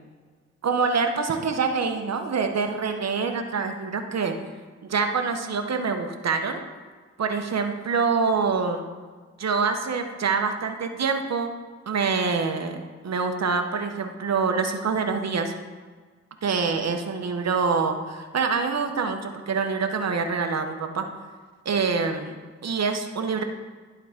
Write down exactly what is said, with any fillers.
Como leer cosas que ya leí, ¿no? De, de releer otra vez libros que ya conocí o que me gustaron. Por ejemplo, yo hace ya bastante tiempo me, me gustaban, por ejemplo, Los hijos de los días, que es un libro, bueno, a mí me gusta mucho porque era un libro que me había regalado mi papá. Eh, y es un libro